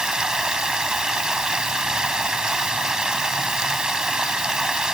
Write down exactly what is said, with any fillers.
(no speech)